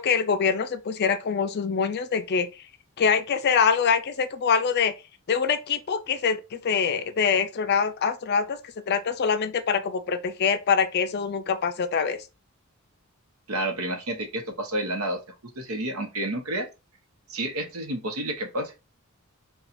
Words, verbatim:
que el gobierno se pusiera como sus moños de que, que hay que hacer algo, hay que hacer como algo de, de un equipo que se, que se, de astronautas que se trata solamente para como proteger, para que eso nunca pase otra vez. Claro, pero imagínate que esto pasó de la nada, o sea, justo ese día, aunque no creas, si esto es imposible que pase.